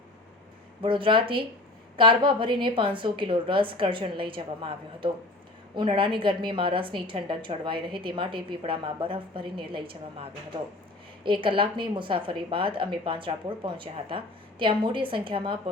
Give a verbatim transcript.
વડોદરાથી કારવા ભરીને પાંચસો કિલો રસ કરજણ લઈ જવામાં આવ્યો હતો. ઉનાળાની ગરમીમાં રસની ઠંડક જળવાઈ રહે તે માટે પીપળામાં બરફ ભરીને લઈ જવામાં આવ્યો હતો. એક કલાકની મુસાફરી બાદ અમે પાંજરાપોળ પહોંચ્યા હતા. ત્યાં મોટી સંખ્યામાં